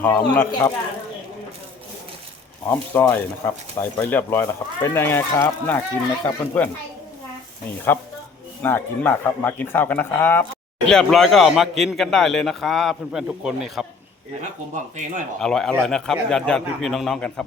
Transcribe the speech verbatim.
หอมนะครับหอมซอยนะครับใส่ไปเรียบร้อยแล้วครับเป็นยังไงครับน่ากินไหมครับเพื่อนๆนี่ครับน่ากินมากครับมากินข้าวกันนะครับเรียบร้อยก็มากินกันได้เลยนะครับเพื่อนๆทุกคนนี่ครับอร่อยอร่อยนะครับญาติญาติพี่ๆน้องๆกันครับ